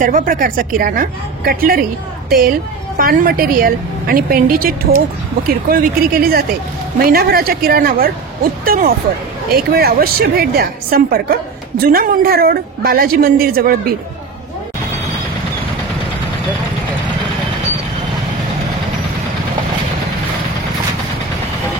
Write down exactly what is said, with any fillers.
सर्व प्रकारचा किराणा, कटलरी, तेल, पान मटेरियल आणि पेंडीचे ठोक व किरकोळ विक्री केली जाते। महिनाभराच्या किराणावर उत्तम ऑफर। एक वेळ अवश्य भेट द्या। संपर्क जुना मुंढा रोड, बालाजी मंदिर जवळ, बीड।